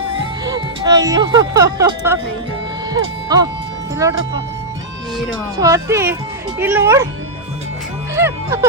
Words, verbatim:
അയ്യോ ಓ ಇಲ್ಲಿ ನೋಡ್ರಪ್ಪ ಸ್ವಾತಿ ಇಲ್ಲಿ ನೋಡ್